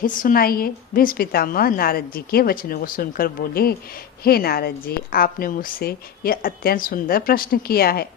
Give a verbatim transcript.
सुनाइए। भीष्म पितामह नारद जी के वचनों को सुनकर बोले, हे नारद जी, आपने मुझसे यह अत्यंत सुंदर प्रश्न किया है।